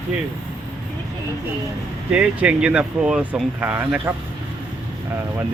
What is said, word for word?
ชื่อเจ๊เชงเย็นตาโฟสงขลานะครับวัน